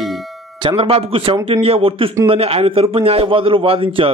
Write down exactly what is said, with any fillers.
చంద్రబాబుకు seventeen A వర్తిస్తుందని ఆయన తరపు న్యాయవాదులు వాదించారు.